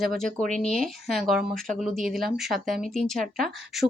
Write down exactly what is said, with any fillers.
ভাজা ভাজা করে নিয়ে হ্যাঁ গরম মশলাগুলো দিয়ে দিলাম, সাথে আমি তিন চারটা